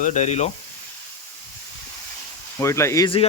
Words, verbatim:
డైరీలో ఇట్లా ఈజీగా